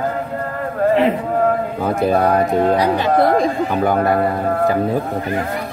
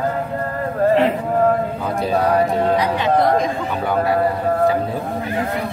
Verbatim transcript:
Đó, chị chị Hồng Loan đang chăm nước rồi cả nhà.